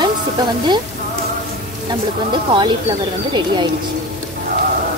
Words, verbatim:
இப்போ வந்து நம்மளுக்கு வந்து காலிஃப்ளவர் வந்து ரெடி ஆயிடுச்சு.